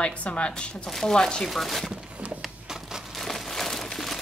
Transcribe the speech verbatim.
like so much. It's a whole lot cheaper.